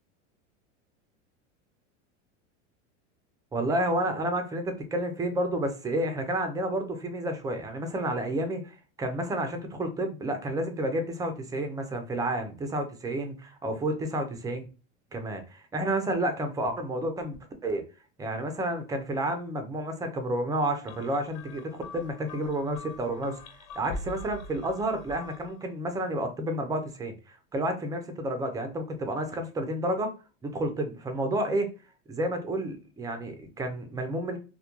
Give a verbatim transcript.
والله هو انا انا معاك في اللي انت بتتكلم فيه برضو، بس ايه، احنا كان عندنا برضو في ميزه شويه، يعني مثلا على ايامي كان مثلا عشان تدخل طب لا كان لازم تبقى جايب تسعة وتسعين مثلا في العام، تسعة وتسعين او فوق ال تسعة وتسعين كمان. احنا مثلا لا، كان في امر الموضوع كان مختلف. يعني مثلا كان في العام مجموع مثلا كان أربعمائة وعشرة، فاللي هو عشان تجي تدخل طب محتاج تجيب أربعمائة وستة او أربعمائة وستة. عكس مثلا في الازهر لا، احنا كان ممكن مثلا يبقى الطب من أربعة وتسعين، وكان واحد في المية بست درجات، يعني انت ممكن تبقى ناقص خمسة وتلاتين درجه تدخل طب. فالموضوع ايه، زي ما تقول يعني كان ملموم من